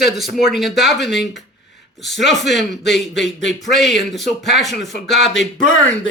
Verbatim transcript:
said this morning in davening, the Srafim, they, they, they pray and they're so passionate for God, they burn, they